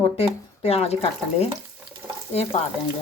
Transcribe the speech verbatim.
ਛੋਟੇ ਪਿਆਜ਼ ਕੱਟ ਲਏ, ਇਹ ਪਾ ਦਿਆਂਗੇ।